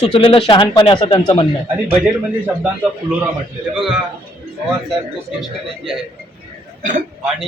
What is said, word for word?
सुचलेलं शहाणपणे असं त्यांचं म्हणणं आहे. आणि बजेट म्हणजे शब्दांचा फुलोरा म्हटलेलं. बघा पवार साहेब खूप ज्येष्ठ नेते आहेत आणि